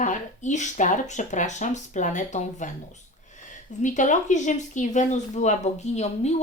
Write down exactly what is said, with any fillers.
Isztar, przepraszam, z planetą Wenus. W mitologii rzymskiej Wenus była boginią miłości